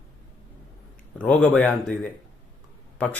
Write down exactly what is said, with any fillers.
ರೋಗ ಭಯ ಅಂತ ಇದೆ, ಪಕ್ಷ